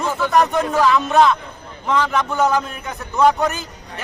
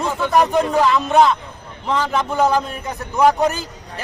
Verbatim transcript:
সুস্থতার জন্য আমরা মহান রাব্বুল আলামিনের কাছে দোয়া করি।